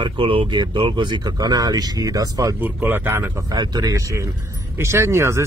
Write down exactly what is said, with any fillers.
Parkológép dolgozik a Kanális híd aszfaltburkolatának a feltörésén, és ennyi az